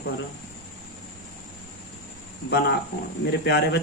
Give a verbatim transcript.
और बना कौन। मेरे प्यारे बच्चे